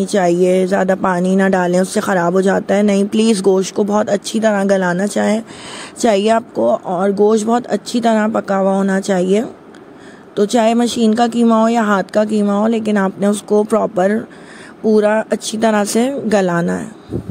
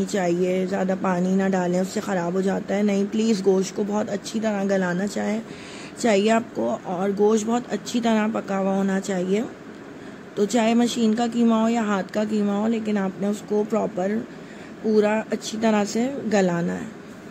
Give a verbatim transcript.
चाहिए, ज़्यादा पानी ना डालें, उससे ख़राब हो जाता है। नहीं, प्लीज़ गोश्त को बहुत अच्छी तरह गलाना चाहे चाहिए आपको, और गोश्त बहुत अच्छी तरह पका हुआ होना चाहिए। तो चाहे मशीन का कीमा हो या हाथ का कीमा हो, लेकिन आपने उसको प्रॉपर पूरा अच्छी तरह से गलाना है।